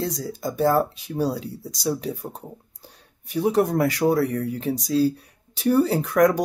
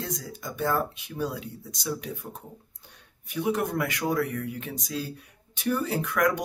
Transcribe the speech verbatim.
is it about humility that's so difficult? If you look over my shoulder here, you can see two incredible